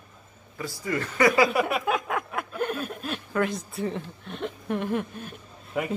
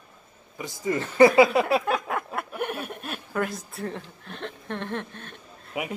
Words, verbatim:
Press two. Press two. Thank you.